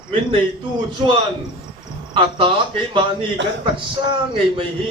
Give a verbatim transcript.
Min nei tu chuan ata ke mani kan taksa ngei mai hi